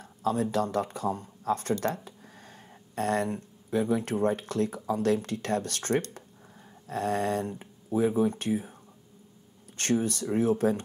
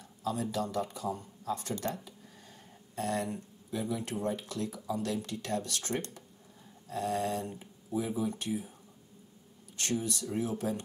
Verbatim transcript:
amit dawn dot com after that, and we're going to right click on the empty tab strip, and we're going to choose reopen